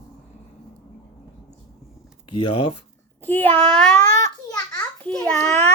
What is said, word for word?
Kiaf. Kiaf. Kiaf. Kiaf.